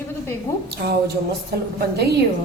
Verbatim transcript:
બધું ભેગું. આવો જો મસ્ત લોટ પણ થઈ ગયો.